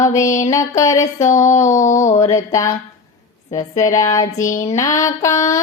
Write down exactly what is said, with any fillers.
હવે ન કરશો ઓરતા સસરાજીના કા